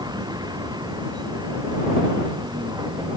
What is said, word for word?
(no speech)